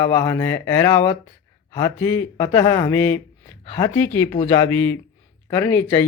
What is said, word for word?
वाहन है ऐरावत हाथी, अतः हमें हाथी की पूजा भी करनी चाहिए।